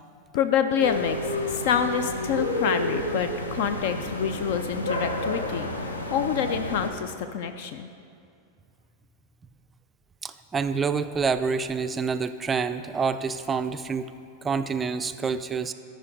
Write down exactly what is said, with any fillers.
Probably a mix. Sound is still primary, but context, visuals, interactivity, all that enhances the connection. And global collaboration is another trend. Artists from different continents, cultures,